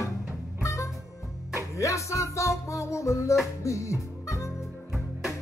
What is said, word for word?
Yes, I thought my woman loved me.